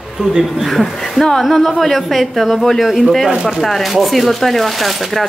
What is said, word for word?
Tu devi dire. No, non lo voglio fetto, lo voglio intero portare. Okay. Sì, lo toglio a casa, grazie.